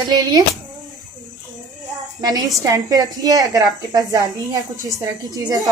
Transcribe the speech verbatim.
ले लिए, मैंने स्टैंड पे रख लिया है। अगर आपके पास जाली है कुछ इस तरह की चीज़ है तो